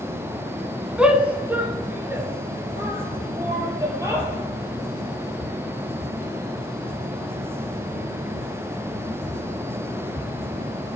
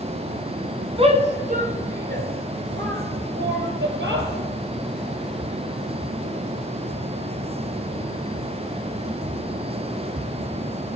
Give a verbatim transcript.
(no speech)